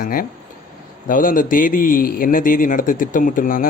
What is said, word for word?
அதாவது அந்த தேதி என்ன தேதி நடத்த திட்டமிட்டுருந்தாங்க